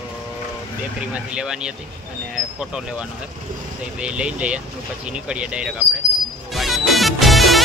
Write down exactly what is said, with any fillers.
બેકરીમાંથી લેવાની હતી અને ફોટો લેવાનો છે તો એ બે લઈ લઈએ પછી નીકળીએ ડાયરેક્ટ આપણે વાડીએ.